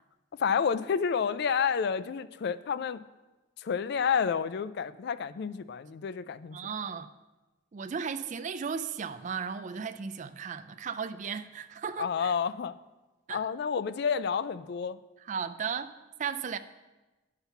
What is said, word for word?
反正我对这种恋爱的，就是纯他们纯恋爱的，我就感不太感兴趣吧。你对这感兴趣吗？嗯，我就还行，那时候小嘛，然后我就还挺喜欢看的，看好几遍。哦哦，那我们今天也聊很多。好的，下次聊。